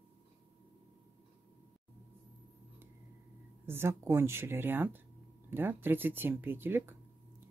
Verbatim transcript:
Закончили ряд, да, тридцать семь петелек.